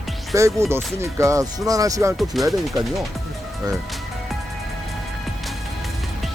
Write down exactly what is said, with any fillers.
빼고 넣었으니까 순환할 시간을 또 줘야 되니까요. 네.